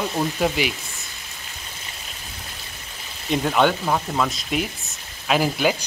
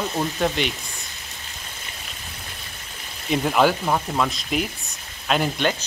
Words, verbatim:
unterwegs. In den Alpen hatte man stets einen Gletscher